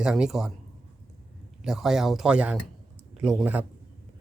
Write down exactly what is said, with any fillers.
ทางนี้ก่อนแล้วค่อยเอาท่อยางลงนะครับ